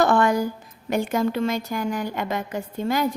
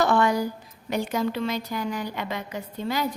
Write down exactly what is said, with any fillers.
all, welcome to my channel Abacus the Magic.